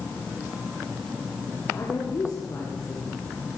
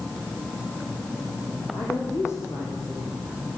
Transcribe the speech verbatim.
I don't use